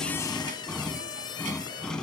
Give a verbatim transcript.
(no speech)